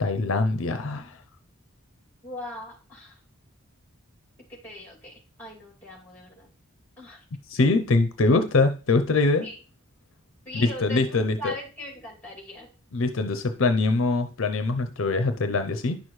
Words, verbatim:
Tailandia. Guau. Es que te digo que, ay no, te amo de verdad. Ah, ¿Sí? ¿Te, te gusta? ¿Te gusta la idea? sí, sí, Listo, usted listo, listo. sabes que me encantaría. Listo, entonces planeemos, planeemos nuestro viaje a Tailandia, ¿sí?